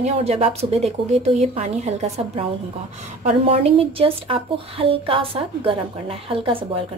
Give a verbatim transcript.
और जब आप सुबह देखोगे तो ये पानी हल्का सा ब्राउन होगा। और मॉर्निंग में जस्ट आपको हल्का सा गर्म करना है, हल्का सा बॉईल करना है।